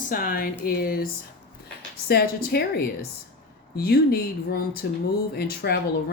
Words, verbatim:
sign is Sagittarius. You need room to move and travel around.